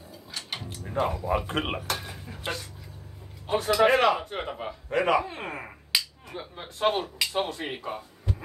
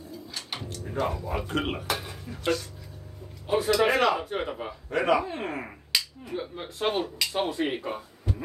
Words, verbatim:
Minä vaan kyllä. Onko se jotain syötävää? Venä! Mm. Savu, savu siikaa.